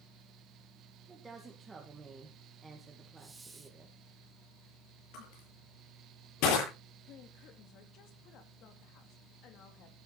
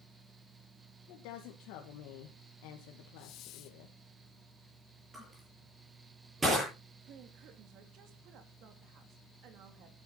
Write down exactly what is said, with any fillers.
"It doesn't trouble me," answered the plaster eater. When curtains are just put up throughout the house, and I'll have